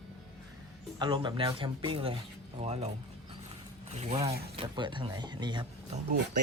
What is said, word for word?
อารมณ์แบบแนวแคมปิ้งเลยเพราะว่าเราดูว่าจะเปิดทางไหนนี่ครับต้องรูดเต